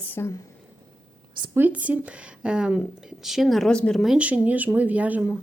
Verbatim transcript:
спиці ще на розмір менше, ніж ми в'яжемо